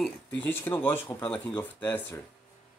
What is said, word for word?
Tem gente que não gosta de comprar na King of Tester,